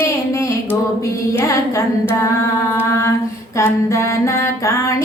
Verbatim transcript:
ಗೋಪಿಯ ಕಂದ ಕಂದನ ಕಾಣಿ